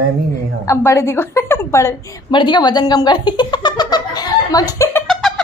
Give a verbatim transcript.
अब बड़े दी को बड़े बड़े दी का वजन कम करेगी।